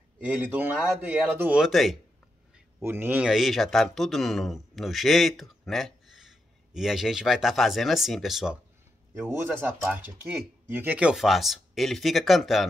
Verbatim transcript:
Ele de um lado e ela do outro aí. O ninho aí já tá tudo no, no jeito, né? E a gente vai estar tá fazendo assim, pessoal. Eu uso essa parte aqui e o que que eu faço? Ele fica cantando.